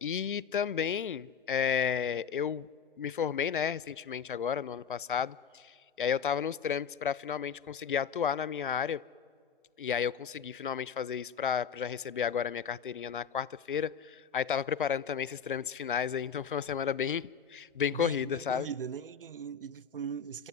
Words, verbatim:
E também é, eu me formei, né, recentemente agora, no ano passado, e aí eu estava nos trâmites para finalmente conseguir atuar na minha área, e aí eu consegui finalmente fazer isso para já receber agora a minha carteirinha na quarta-feira. Aí estava preparando também esses trâmites finais aí, então foi uma semana bem, bem corrida, sabe? Corrida, nem,